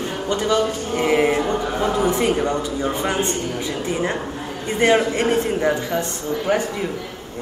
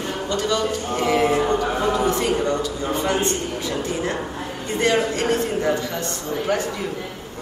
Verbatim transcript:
What about, uh, what, what do you think about your fans in Argentina? Is there anything that has surprised you?